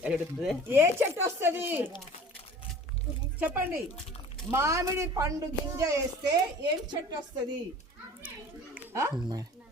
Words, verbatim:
ఏ చెట్టు వస్తుంది చెప్పండి? మామిడి పండు గింజ వేస్తే ఏం చెట్టు వస్తుంది?